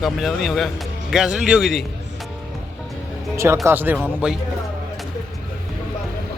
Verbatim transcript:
ਕੰਮ ਜ਼ਿਆਦਾ ਨਹੀਂ ਹੋ ਗਿਆ, ਗੈਸ ਢਿੱਲੀ ਹੋ ਗਈ ਦੀ। ਚੱਲ ਕੱਸਦੇ ਹੁਣ ਉਹਨੂੰ ਬਾਈ।